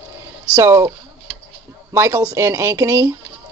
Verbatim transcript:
So Michael's in Ankeny.